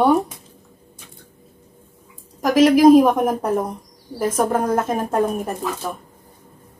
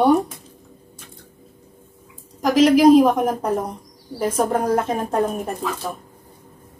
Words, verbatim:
Pabilog yung hiwa ko ng talong. Dahil sobrang lalaki ng talong nila dito.